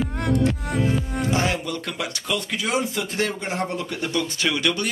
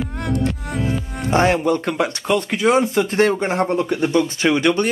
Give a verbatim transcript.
Hi and welcome back to Kolsky Drone. So today we're going to have a look at the Bugs two W.